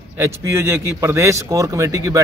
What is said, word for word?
H P U जे की प्रदेश core committee की